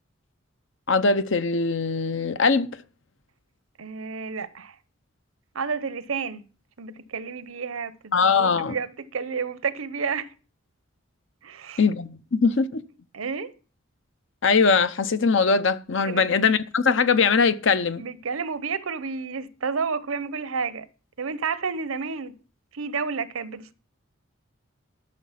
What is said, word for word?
عضلة القلب. آه لا. عضلة اللسان عشان بتتكلمي بيها، بتتبقي اه. بيها، بتتكلمي وبتاكلي بيها. ايه ده؟ ايه؟ ايوه، حسيت الموضوع ده، ما هو البني ادم يعني اكتر حاجه بيعملها يتكلم. بيتكلم وبياكل وبيتذوق وبيعمل كل حاجة. طب انت عارفة ان زمان في دولة كانت